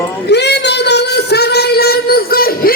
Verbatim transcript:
İnanın saraylarınızda